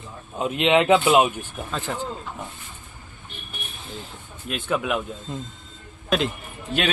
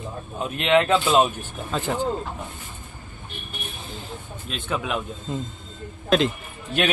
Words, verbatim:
और ये आएगा ब्लाउज इसका। अच्छा अच्छा, ये इसका ब्लाउज आएगा। ये